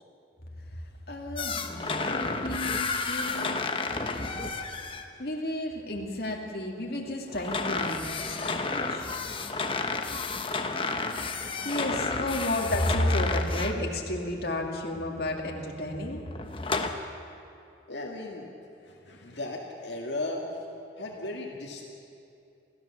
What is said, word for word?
We were exactly, we were just tiny babies. Yes, oh wow, that's a throwback, right? Extremely dark humor but entertaining. Yeah, I mean, that era had very dis-